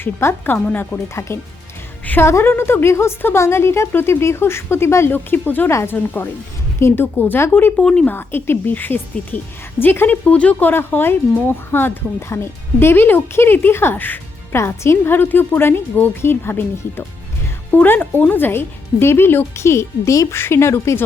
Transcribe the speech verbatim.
আশীর্বাদ কামনা করে থাকেন। সাধারণত গৃহস্থ বাঙালিরা প্রতি বৃহস্পতিবার লক্ষ্মী পুজোর আয়োজন করেন, কিন্তু কোজাগরী পূর্ণিমা একটি বিশেষ তিথি যেখানে পুজো করা হয় মহা ধুমধামে। দেবী লক্ষ্মীর ইতিহাস প্রাচীন ভারতীয় পুরাণে গভীরভাবে নিহিত। পুরাণ অনুযায়ী দেবী লক্ষ্মী দেবসেনা রূপে